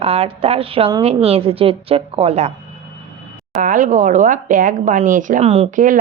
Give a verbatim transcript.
আর তার সঙ্গে নিয়ে এসেছি হচ্ছে কলা। কাল ঘরোয়া প্যাক বানিয়েছিলাম মুখে